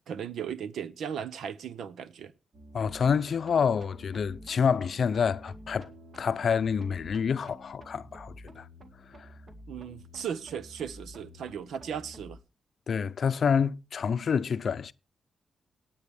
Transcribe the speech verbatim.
可能有一点点江郎才尽那种感觉。哦，《长江七号》我觉得起码比现在他拍他拍的那个《美人鱼》好好看吧？我觉得。嗯，是确确实是他有他加持嘛。对，他虽然尝试去转型。